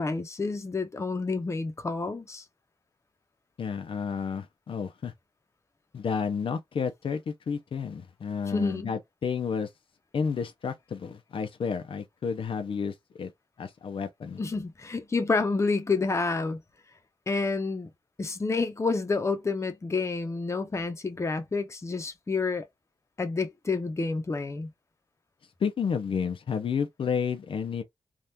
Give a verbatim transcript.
Spices that only made calls. Yeah. Uh, oh, the Nokia thirty-three ten. Uh, that thing was indestructible. I swear, I could have used it as a weapon. You probably could have. And Snake was the ultimate game. No fancy graphics, just pure addictive gameplay. Speaking of games, have you played any